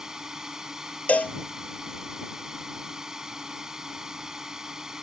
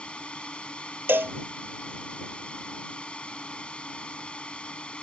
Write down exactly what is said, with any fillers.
(no speech)